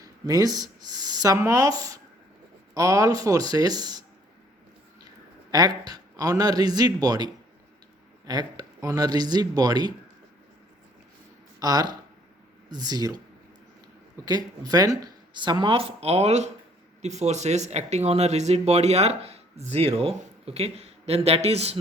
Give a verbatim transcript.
means sum of all forces act on a rigid body act on a rigid body are zero. Okay, when sum of all the forces acting on a rigid body are zero, okay, then that is